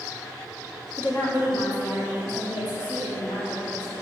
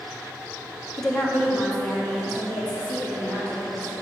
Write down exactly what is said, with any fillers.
He did not leave Mount Sinai until he had succeeded in not